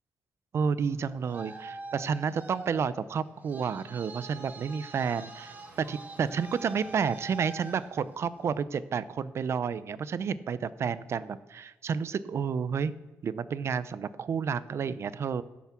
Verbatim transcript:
เออดีจังเลยแต่ฉันน่าจะต้องไปลอยกับครอบครัวอะเธอเพราะฉันแบบไม่มีแฟนแต่ที่แต่ฉันก็จะไม่แปลกใช่ไหมฉันแบบขนครอบครัวไปเจ็ดแปดคนไปลอยอย่างเงี้ยเพราะฉันเห็นไปแต่แฟนกันแบบฉันรู้สึกเออเฮ้ยหรือมันเป็นงานสำหรับคู่รักอะไรอย่างเงี้ยเธอ